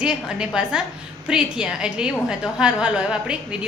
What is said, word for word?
જે અને પાછા ફ્રી થયા એટલે એવું હે તો સારું હાલો હવે આપણી વિડીયો